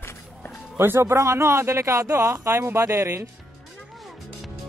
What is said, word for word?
Uy, sobrang ano ah, delikado ah. Kaya mo ba, Daryl?